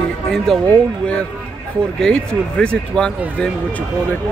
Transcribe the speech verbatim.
In the wall where four gates, we'll visit one of them, which you call it